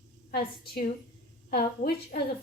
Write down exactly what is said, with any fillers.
as to uh, which of the